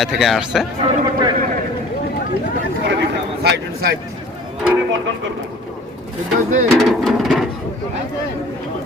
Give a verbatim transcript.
থেকে আসছে